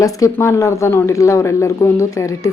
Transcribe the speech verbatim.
skip ಮಾಡಲಾರ್ದ ನೋಡಿರಲ್ಲ ಅವರೆಲ್ಲರಿಗೂ ಒಂದು clarity